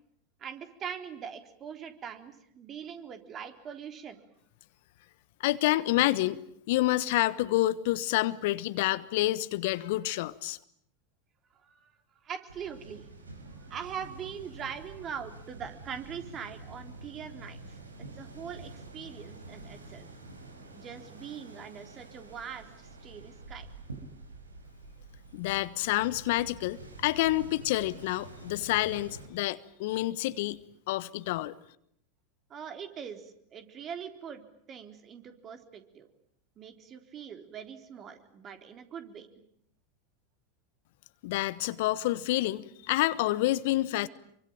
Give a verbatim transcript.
Understanding the exposure times, dealing with light pollution. I can imagine you must have to go to some pretty dark place to get good shots. Absolutely. I have been driving out to the countryside on clear nights. It's a whole experience in itself, just being under such a vast, starry sky. That sounds magical. I can picture it now the silence, the immensity of it all. Uh, it is. It really put things into perspective. Makes you feel very small, but in a good way. That's a powerful feeling. I have always been fascinated